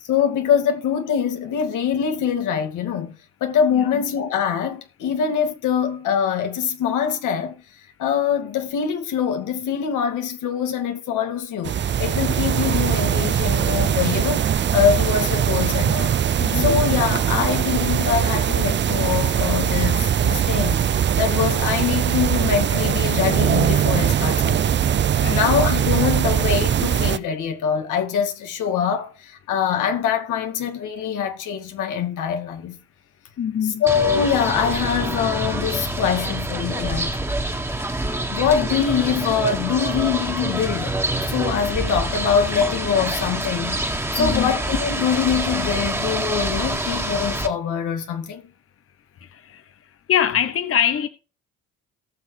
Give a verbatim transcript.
So, because the truth is, we rarely feel right, you know. But the Yeah. moments you act, even if the uh, it's a small step, uh, the feeling flow, the feeling always flows and it follows you. It will keep you moving, you move, you know, uh, towards the goals and all. So yeah, I believe I had to let go of uh, this this thing. That was I need to mentally be ready before I start something. Now I don't uh, wait to feel ready at all. I just show up, uh, and that mindset really had changed my entire life. So yeah, I have uh, this question for you. Like, what belief uh, do we need to build? So as we talked about letting go of something, so what belief do we need to build to you know keep moving forward or something? Yeah, I think I